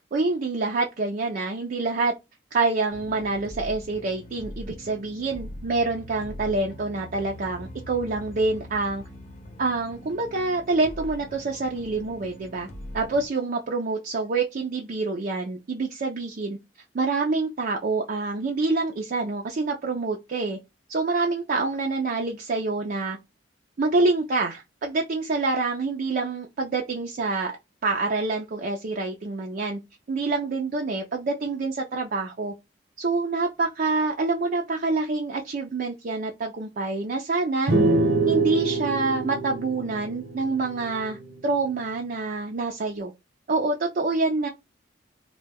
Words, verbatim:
Uy, hindi lahat ganyan, ah, hindi lahat kayang manalo sa essay writing. Ibig sabihin, meron kang talento na talagang ikaw lang din ang ang kumbaga talento mo na 'to sa sarili mo, eh, 'di ba? Tapos yung ma-promote sa work, hindi biro 'yan. Ibig sabihin, maraming tao ang hindi lang isa 'no, kasi na-promote ka, eh. So, maraming taong nananalig sa'yo na magaling ka. Pagdating sa larang, hindi lang pagdating sa paaralan kung essay writing man 'yan, hindi lang din dun, eh, pagdating din sa trabaho. So, napaka alam mo napakalaking achievement 'yan at tagumpay na sana hindi siya matabunan ng mga trauma na nasa sa'yo. Oo, totoo 'yan na